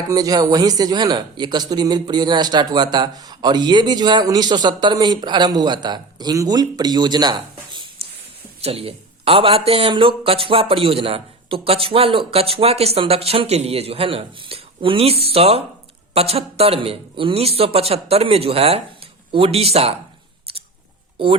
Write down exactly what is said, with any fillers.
में जो है वहीं से जो है ना ये कस्तूरी मृग परियोजना स्टार्ट हुआ था और ये भी जो है उन्नीस सौ सत्तर में ही प्रारंभ हुआ था, हिंगुल परियोजना। चलिए अब आते हैं हम लोग कछुआ परियोजना। तो कछुआ कछुआ के संरक्षण के लिए जो है ना उन्नीस सौ पचहत्तर में उन्नीस सौ पचहत्तर में जो है ओडिशा